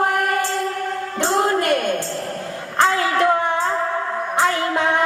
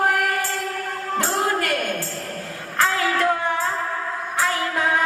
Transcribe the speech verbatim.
눈에